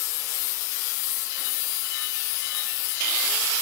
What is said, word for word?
(no speech)